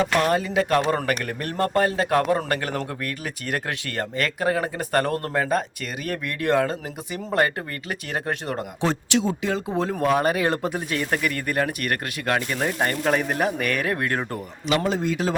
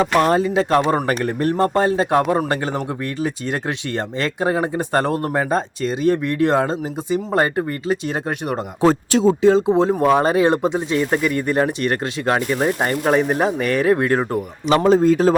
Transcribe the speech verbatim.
പാലിൻ്റെ കവറുണ്ടെങ്കിൽ, മിൽമ പാലിൻ്റെ കവറുണ്ടെങ്കിൽ നമുക്ക് വീട്ടിൽ ചീരകൃഷി ചെയ്യാം. ഏക്കർ കണക്കിന് സ്ഥലമൊന്നും വേണ്ട, ചെറിയ വീഡിയോ ആണ്. നിങ്ങൾക്ക് സിമ്പിളായിട്ട് വീട്ടിൽ ചീരകൃഷി തുടങ്ങാം. കൊച്ചു കുട്ടികൾക്ക് പോലും വളരെ എളുപ്പത്തിൽ ചെയ്യത്തക്ക രീതിയിലാണ് ചീരകൃഷി കാണിക്കുന്നത്. ടൈം കളയുന്നില്ല, നേരെ വീഡിയോയിലോട്ട് പോകാം. നമ്മൾ വീട്ടിൽ